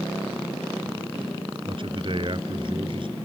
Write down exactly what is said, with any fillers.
Much of the day after George's